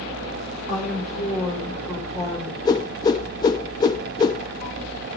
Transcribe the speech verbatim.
I implore her pardon.